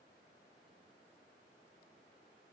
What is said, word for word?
(no speech)